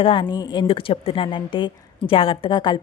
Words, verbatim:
కానీ ఎందుకు చెప్తున్నానంటే జాగ్రత్తగా కలిపి